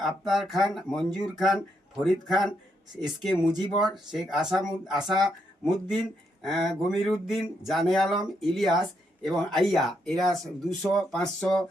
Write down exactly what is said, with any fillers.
আফতার খান, মঞ্জুর খান, ফরিদ খান, S K Mujibur, Sheikh আসামু আসামুদ্দিন, গমিরুদ্দিন, জানে আলম, ইলিয়াস এবং আইয়া, এরা দুশো পাঁচশো